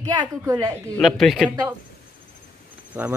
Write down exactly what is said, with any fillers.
Ki aku golek ki. Lebih ke